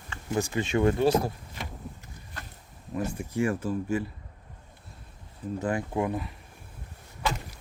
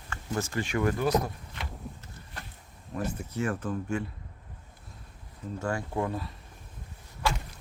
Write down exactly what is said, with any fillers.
безключовий доступ. Ось такий автомобіль Hyundai Kona.